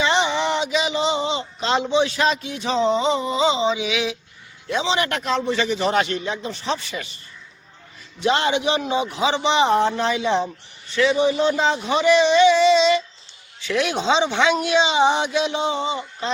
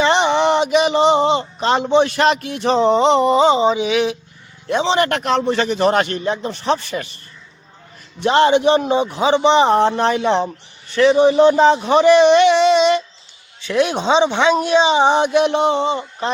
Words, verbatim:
গেল কাল বৈশাখী ঝড়ে, এমন একটা কাল বৈশাখী ঝড় আসিল একদম সব শেষ। যার জন্য ঘর বানাইলাম সে রইল না ঘরে, সেই ঘর ভাঙ্গিয়া গেল।